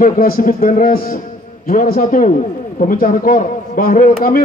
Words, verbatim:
Klasifik Benres juara satu pemecah rekor Bahrul Kamil.